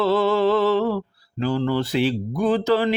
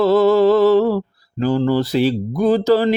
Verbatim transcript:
నును సిగ్గుతో